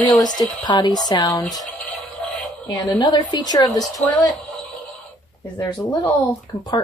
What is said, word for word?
realistic potty sound. And another feature of this toilet is there's a little compartment